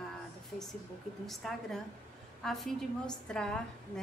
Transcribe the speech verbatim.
do Facebook e do Instagram, a fim de mostrar, né,